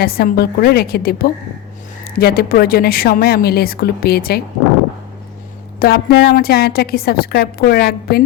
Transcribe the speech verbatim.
Assemble করে রেখে দেব, যাতে প্রয়োজনের সময় আমি লেসগুলো পেয়ে যাই। তো আপনারা আমার চ্যানেলটাকে সাবস্ক্রাইব করে রাখবেন।